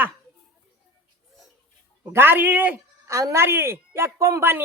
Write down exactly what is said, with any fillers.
গাড়ি আর নারী এক কোম্পানি।